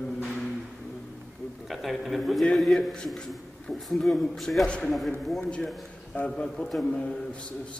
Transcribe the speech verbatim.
Katają na wielbłądzie? Je, je, przy, przy, fundują przejażdżkę na wielbłądzie, a potem w, w